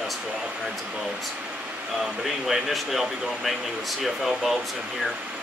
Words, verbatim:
for all kinds of bulbs. Um, but anyway, initially I'll be going mainly with C F L bulbs in here.